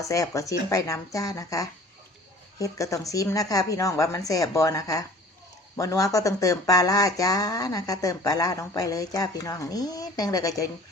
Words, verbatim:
แซ่บก็ชิมไปน้ำจ้านะคะเฮ็ดก็ต้องชิมนะคะพี่น้องว่ามันแซ่บบ่นะคะบ่นัวก็ต้องเติมปลาล่าจ้านะคะเติมปลาล่าลงไปเลยจ้าพี่น้องนิดนึงแล้วก็จะ